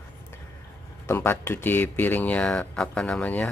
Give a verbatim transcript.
tempat cuci piringnya apa namanya